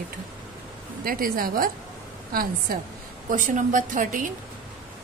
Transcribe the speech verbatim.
That is our answer. Question number thirteen.